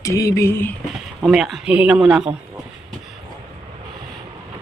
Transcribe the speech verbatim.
T V. Mamaya, hihinga muna ako.